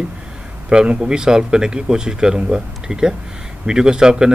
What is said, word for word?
Problem को भी solve करने की कोशिश करूँगा। ठीक है, वीडियो को स्टॉप करने